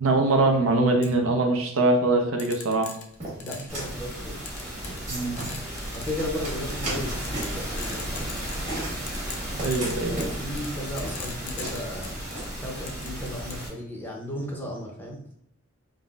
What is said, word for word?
انا اول مره اعرف المعلومه دي ان القمر مش تبع الفضاء الخارجي بصراحه. لا فكرة برضه ايوه ايوه كذا اصلا كذا كوكب، في كذا اصلا خارجي، يعني عندهم كذا قمر، فاهم؟